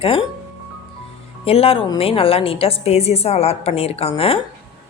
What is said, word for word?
பண்ணியிருக்கேன். எல்லா ரூமுமே நல்லா நீட்டாக ஸ்பேசியஸாக அலாட் பண்ணியிருக்காங்க.